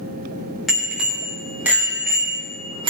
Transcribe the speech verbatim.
(no speech)